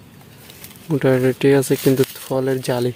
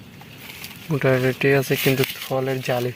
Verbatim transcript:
ভুট্টাটি আছে কিন্তু ফলের জালি।